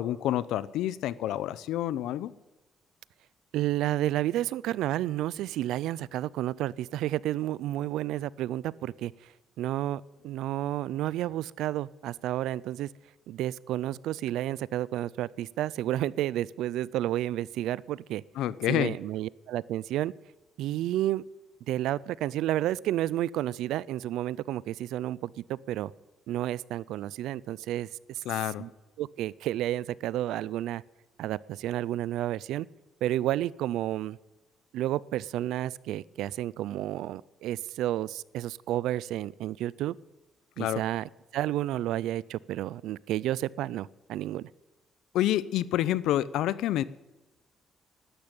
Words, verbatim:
¿Algún con otro artista en colaboración o algo? La de La vida es un carnaval, no sé si la hayan sacado con otro artista, fíjate, es mu muy buena esa pregunta porque no no no había buscado hasta ahora, entonces desconozco si la hayan sacado con otro artista, seguramente después de esto lo voy a investigar porque sí me Okey. me llama la atención. Y de la otra canción, la verdad es que no es muy conocida, en su momento como que sí sonó un poquito, pero no es tan conocida, entonces s Claro. dudo que que le hayan sacado alguna adaptación, alguna nueva versión, pero igual y como luego personas que que hacen como esos esos covers en en YouTube, Claro. quizá quizá alguno lo haya hecho, pero, mm, que yo sepa, no, a ninguna. Oye, y por ejemplo, ahora que me